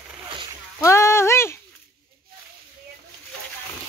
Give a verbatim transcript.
เออเฮ้ย